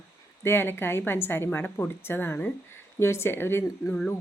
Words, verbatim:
ഇത് ഏലക്കായി പഞ്ചസാരയും പാടെ പൊടിച്ചതാണ്. ഇനി ഒരു ഒരു നുള്ളു